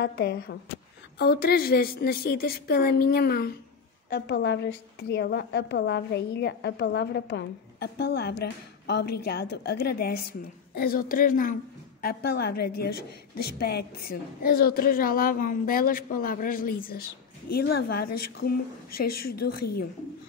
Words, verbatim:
à terra. Outras vezes nascidas pela minha mão. A palavra estrela, a palavra ilha, a palavra pão. A palavra obrigado agradece-me. As outras não. A palavra Deus despede-se. As outras já lá vão belas palavras lisas e lavadas como cheixos do rio.